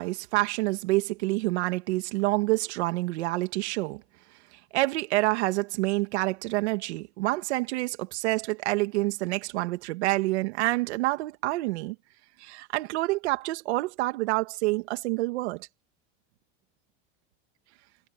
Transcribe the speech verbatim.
Fashion is basically humanity's longest-running reality show. Every era has its main character energy. One century is obsessed with elegance, the next one with rebellion, and another with irony. And clothing captures all of that without saying a single word.